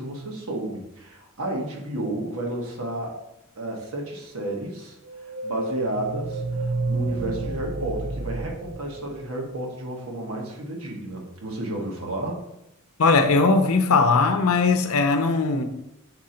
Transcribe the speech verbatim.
você soube. A H B O vai lançar uh, sete séries baseadas no universo de Harry Potter, que vai recontar a história de Harry Potter de uma forma mais fidedigna. Você já ouviu falar? Olha, eu ouvi falar, mas é, não,